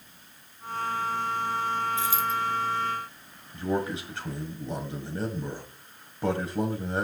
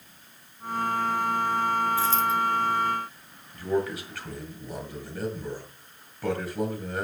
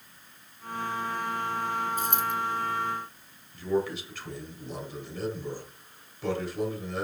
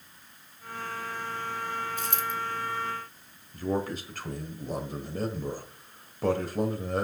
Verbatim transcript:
York is between London and Edinburgh. But if London and